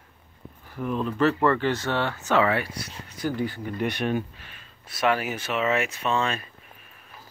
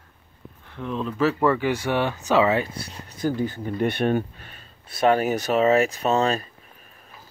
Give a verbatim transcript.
So the brickwork is, uh, it's alright. It's in decent condition. Siding is alright, it's fine.